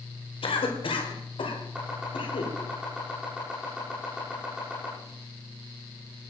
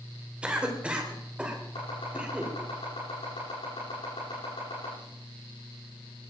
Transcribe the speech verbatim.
(no speech)